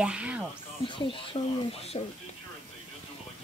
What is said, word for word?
Your house. You should show your shirt.